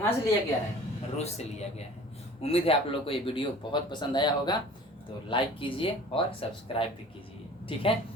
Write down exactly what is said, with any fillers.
कहाँ से लिया गया है? रूस से लिया गया है। उम्मीद है आप लोगों को ये वीडियो बहुत पसंद आया होगा, तो लाइक कीजिए और सब्सक्राइब भी कीजिए, ठीक है।